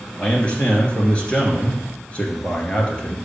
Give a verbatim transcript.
I understand from this gentleman," signifying Atherton,